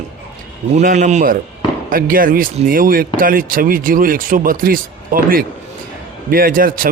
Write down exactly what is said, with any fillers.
ગુના નંબર અગિયાર વીસ નેવું એકતાલીસ છવ્વીસ જીરો એકસો બત્રીસ ઓબ્લિક બે હજાર છવ્વીસ